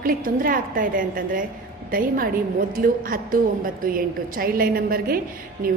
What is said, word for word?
ಮಕ್ಕಳಿಗೆ ತೊಂದರೆ ಆಗ್ತಾ ಇದೆ ಅಂತಂದರೆ ದಯಮಾಡಿ ಮೊದಲು ಹತ್ತು ಒಂಬತ್ತು ಎಂಟು ಚೈಲ್ಡ್ ಲೈನ್ ನಂಬರ್ಗೆ ನೀವು